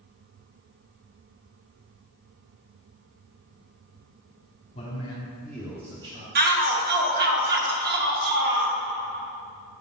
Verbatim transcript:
Ow, ow, ow, ow, ow, ow.